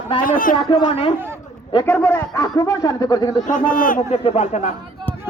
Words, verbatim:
Nine এসে আক্রমণে একের পর এক আক্রমণ শান্তি করছে, কিন্তু সাফল্যের মুখ দেখতে পারছে না।